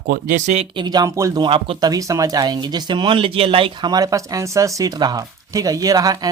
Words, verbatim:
को जैसे एक एग्जाम्पल दूं आपको तभी समझ आएंगे। जैसे मान लीजिए लाइक हमारे पास आंसर शीट रहा, ठीक है, ये रहा